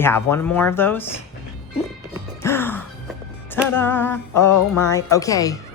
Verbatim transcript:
We have one more of those. Ta-da! Oh my, okay.